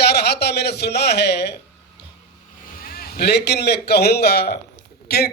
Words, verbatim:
जा रहा था, मैंने सुना है, लेकिन मैं कहूँगा कि